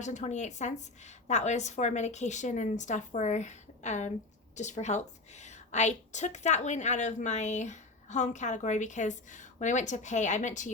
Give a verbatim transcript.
and twenty-eight cents. That was for medication and stuff for um, just for health. I took that one out of my home category because when I went to pay, I meant to